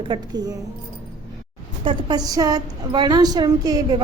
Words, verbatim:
Cut किए। तत्पश्चात वर्णाश्रम के